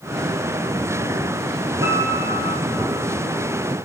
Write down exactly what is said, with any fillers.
(no speech)